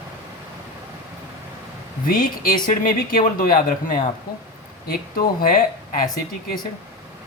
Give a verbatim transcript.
weak acid में भी केवल दो याद रखने हैं आपको, एक तो है एसिटिक एसिड